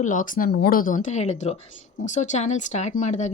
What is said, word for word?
ವ್ಲಾಗ್ಸ್ನ ನೋಡೋದು ಅಂತ ಹೇಳಿದರು. ಸೊ ಚಾನಲ್ ಸ್ಟಾರ್ಟ್ ಮಾಡಿದಾಗ